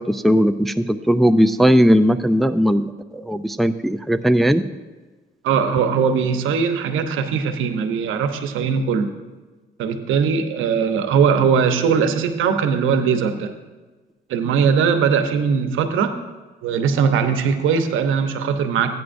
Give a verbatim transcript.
تساوي لك. مش أنت بتقول هو بيصين المكن ده؟ أمال هو بيصين فيه إيه؟ حاجة تانية يعني؟ اه هو هو بيصين حاجات خفيفة فيه، ما بيعرفش يصينه كله. فبالتالي آه هو هو الشغل الأساسي بتاعه كان اللي هو الليزر ده. المية ده بدأ فيه من فترة ولسه ما اتعلمش فيه كويس، فقال أنا مش هخاطر معاك